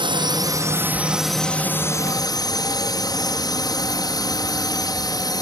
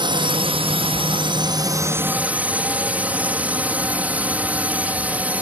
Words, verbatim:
(no speech)